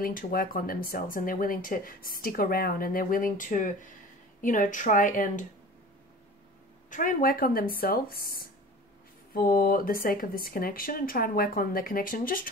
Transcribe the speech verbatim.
willing to work on themselves, and they're willing to stick around, and they're willing to, you know, try and try and work on themselves for the sake of this connection, and try and work on the connection, just